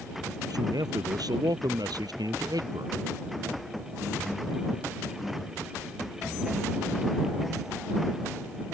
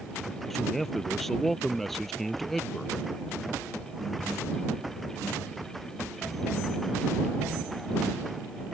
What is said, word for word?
Soon after this, a welcome message came to Edgar.